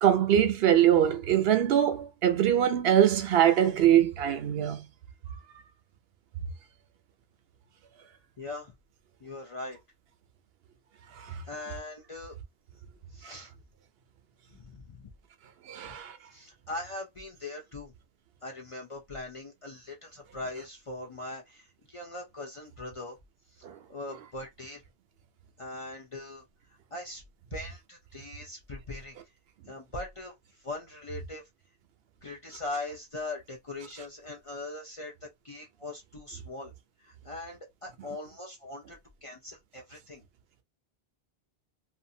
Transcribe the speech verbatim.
complete failure, even though everyone else had a great time. Yeah. Yeah, you are right. And uh, I have been there too. I remember planning a little surprise for my younger cousin brother uh, birthday, and uh, I spent days preparing. Uh, but uh, one relative criticized the decorations, and another said the cake was too small, and I almost wanted to cancel everything.